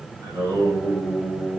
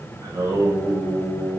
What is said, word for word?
Hello.